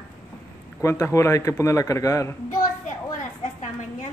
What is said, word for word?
¿Cuántas horas hay que ponerla a cargar? doce horas hasta mañana.